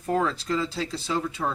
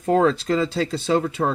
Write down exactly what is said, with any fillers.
For it's going to take us over to our